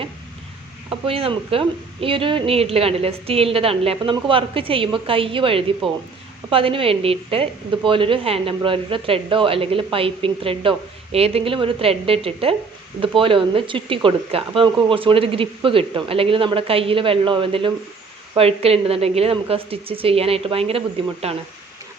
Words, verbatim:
അപ്പോൾ ഇനി നമുക്ക് ഈ ഒരു നീഡിൽ കണ്ടില്ലേ, സ്റ്റീലിൻ്റെതാണല്ലേ, അപ്പോൾ നമുക്ക് വർക്ക് ചെയ്യുമ്പോൾ കൈ വഴുതി പോകും. അപ്പോൾ അതിന് വേണ്ടിയിട്ട് ഇതുപോലൊരു ഹാൻഡ് എംബ്രോയിഡറി ത്രെഡോ അല്ലെങ്കിൽ പൈപ്പിംഗ് ത്രെഡോ ഏതെങ്കിലും ഒരു ത്രെഡ് ഇട്ടിട്ട് ഇതുപോലെ ഒന്ന് ചുറ്റി കൊടുക്കുക. അപ്പോൾ നമുക്ക് കുറച്ചുകൂടി ഒരു ഗ്രിപ്പ് കിട്ടും. അല്ലെങ്കിൽ നമ്മുടെ കയ്യിൽ വെള്ളമോ എന്തെങ്കിലും വഴുക്കലുണ്ടെന്നുണ്ടെങ്കിൽ നമുക്ക് ആ സ്റ്റിച്ച് ചെയ്യാനായിട്ട് ഭയങ്കര ബുദ്ധിമുട്ടാണ്.